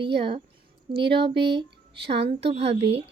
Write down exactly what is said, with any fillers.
ইয়া নীরবে শান্তভাবে